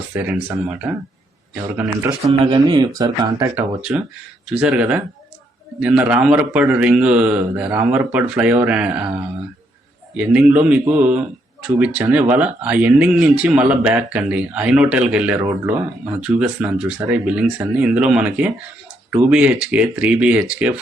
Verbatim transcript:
వస్తాయి రెంట్స్ అనమాట. ఎవరికైనా ఇంట్రెస్ట్ ఉన్నా కానీ ఒకసారి కాంటాక్ట్ అవ్వచ్చు. చూసారు కదా నిన్న రామవరప్పాడు రింగ్ రామవరప్పాడు ఫ్లైఓవర్ ఎండింగ్లో మీకు చూపించాను. ఇవాళ ఆ ఎండింగ్ నుంచి మళ్ళీ బ్యాక్ అండి ఐనోటెల్కి వెళ్ళే రోడ్లో మనం చూపిస్తున్నాను. చూసారా ఈ బిల్డింగ్స్ అన్నీ. ఇందులో మనకి టూ బీహెచ్కే త్రీ బీహెచ్కే